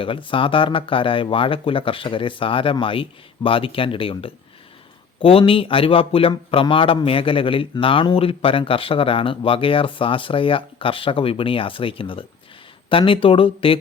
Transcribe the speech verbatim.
സാധാരണക്കാരായ വാഴക്കുല കർഷകരെ സാരമായി ബാധിക്കാനിടയുണ്ട്. കോന്നി, അരുവാപ്പുലം, പ്രമാടം മേഖലകളിൽ നാനൂറിൽ പരം കർഷകരാണ് വകയാർ സാശ്രയ കർഷക വിപണിയെ ആശ്രയിക്കുന്നത്. തണ്ണിത്തോട്, തേക്ക്